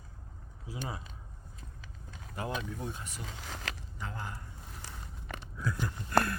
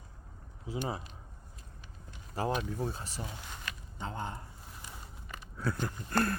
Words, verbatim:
보선아, 나와. 밀봉이 갔어. 나와.